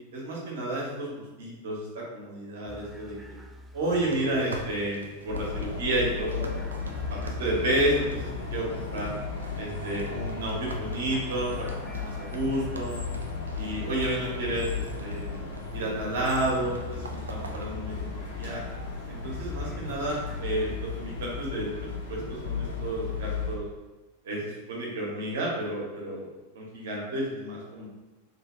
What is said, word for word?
Es más que nada estos gustitos, esta comodidad, esto de que, oye, mira, este, por la cirugía y por ajuste de peso, quiero comprar este, un audio bonito, para que estés a gusto, y oye, hoy no quieres este, ir a tal lado, entonces estamos hablando de cirugía. Entonces, más que nada, eh, los limitantes del presupuesto son estos gastos, eh, se supone que hormiga, pero, pero son gigantes y más